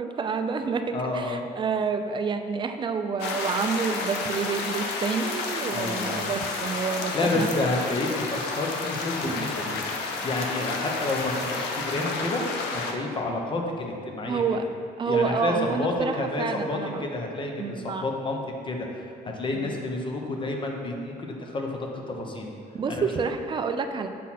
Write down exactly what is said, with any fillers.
فقاعدة هناك اه. آه يعني احنا و- وعمي بس البيت تاني أيوة. وبس هو لا مكان بس واحد. هتلاقيه في الاشخاص سنسيتيف جدا جدا، يعني حتى لو ما كانش في براند كده هتلاقيه في علاقاتك الاجتماعيه هو كده. هو يعني هتلاقي اه هو انا صحباتك بصراحة هتلاقي فعلا صحباتك انا كده، هتلاقي م- صحبات اه مامتك كده، هتلاقي الناس اللي بيزوروكوا دايما بي- ممكن يتدخلوا في دقة التفاصيل. بص انا مش بصراحة هقول لك على